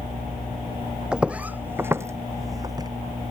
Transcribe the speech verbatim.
(no speech)